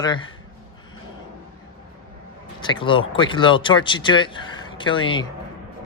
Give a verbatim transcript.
Take a little, quick little torchy to it, kill any